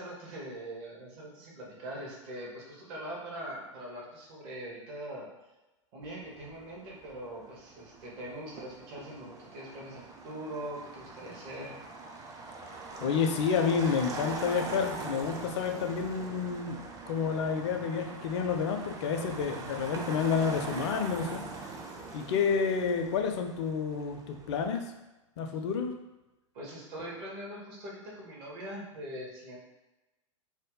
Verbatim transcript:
rato que, hace rato sin platicar, este, pues justo te hablaba para, para hablarte sobre ahorita un viaje que tengo en mente, pero pues este, también me gustaría escuchar si a lo mejor tú tienes planes a futuro, qué te gustaría hacer. Oye, sí, a mí me encanta viajar, me gusta saber también como las ideas de viajes que tienen los demás, porque a veces de, de repente me dan ganas de sumarme, no sé. ¿Y qué, cuáles son tu- tus planes a futuro? Pues estoy planeando justo ahorita con mi novia, eh, si